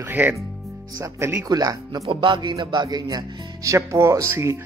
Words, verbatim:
head sa pelikula, no po, bagay na bagay niya. Siya po si